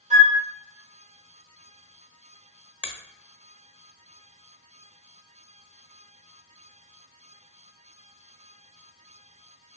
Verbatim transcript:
(no speech)